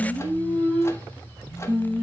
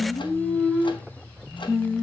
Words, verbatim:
(no speech)